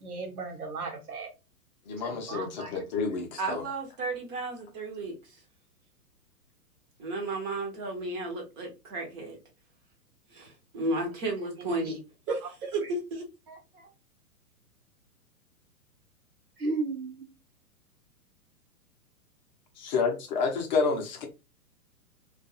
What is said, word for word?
Yeah, it burned a lot of fat. Your mama said it took like three weeks. I though. lost thirty pounds in three weeks. And then my mom told me I looked like a crackhead. And my chin was pointy. Shit, I just, I just got on the skin.